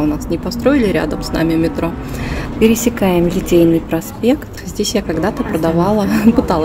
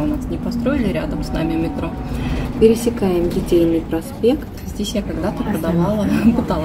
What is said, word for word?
У нас не построили рядом с нами метро. Пересекаем Литейный проспект. Здесь я когда-то продавала, пыталась